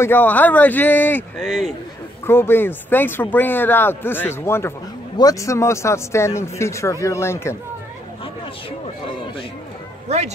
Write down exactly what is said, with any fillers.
we go. Hi, Reggie. Hey. Cool beans. Thanks for bringing it out. This Thanks. is wonderful. What's the most outstanding feature of your Lincoln? I'm not sure. Reggie.